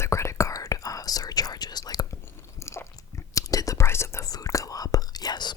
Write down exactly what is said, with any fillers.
the credit card uh, surcharges. Like, did the price of the food go up? Yes.